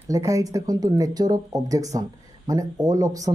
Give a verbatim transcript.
লেখা হয়েছে দেখুন নেচর অফ অবজেকশন মানে অল অপশন